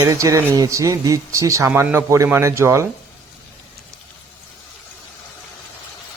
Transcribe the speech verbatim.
নেড়ে চেড়ে নিয়েছি, দিচ্ছি সামান্য পরিমাণে জল।